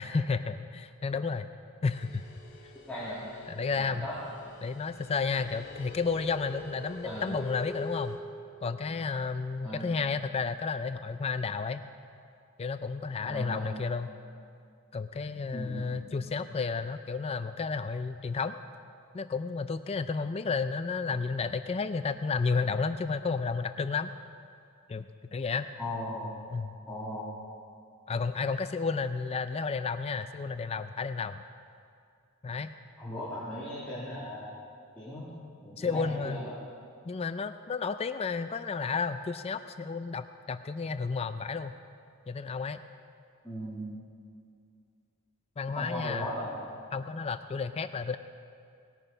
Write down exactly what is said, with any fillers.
Đúng rồi. Để ra để nói sơ sơ nha, kiểu thì cái bô ni lông này là tấm tấm bùn là biết rồi đúng không, còn cái um, cái thứ hai á, thật ra là cái đó là để hội hoa anh đào ấy, kiểu nó cũng có thả đèn lồng này kia luôn. Còn cái uh, chua sóc thì là nó kiểu nó là một cái lễ hội truyền thống, nó cũng mà tôi cái này tôi không biết là nó, nó làm gì đại, tại cái thấy người ta cũng làm nhiều hoạt động lắm chứ không phải có một hoạt động đặc trưng lắm, kiểu kiểu vậy á. Ừ. À, còn ai còn cái Seoul là, là lễ hội đèn lồng nha, Seoul là đèn lồng, thả đèn lồng đấy. Hôm bữa tao thấy trên là biển Seoul bán mà, kia mà. nhưng mà nó nó nổi tiếng mà có cái nào lạ đâu, chu Seok Seoul đọc đọc chữ nghe thượng mồm vãi luôn, giờ tiếng ông ấy. Ừ. Văn hóa Văn hóa nha, không có, nó là chủ đề khác là tôi